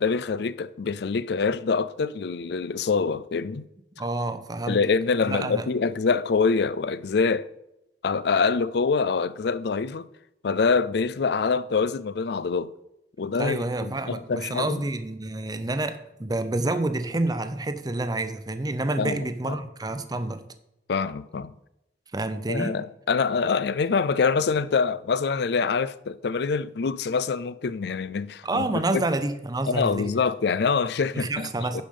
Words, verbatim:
ده بيخليك بيخليك عرضة أكتر لل- للإصابة، فاهمني؟ اه فهمتك. لأن لما لا يبقى انا. في أجزاء قوية وأجزاء أ- أقل قوة أو أجزاء ضعيفة، فده بيخلق عدم توازن ما بين العضلات، وده ايوه ايوه يمكن فاهمك، أكتر بس انا حاجة. قصدي ان ان انا ب- بزود الحمل على الحته اللي انا عايزها، فاهمني؟ انما الباقي فاهم بيتمرن كستاندرد. فاهم فاهم. فهمتني؟ آه، انا آه، يعني فاهمك. يعني مثلا انت مثلا اللي عارف تمارين الجلوتس مثلا، ممكن يعني من اه، ما من انا قصدي على دي، انا قصدي على اه دي. بالظبط يعني اه الخمسه مثلا.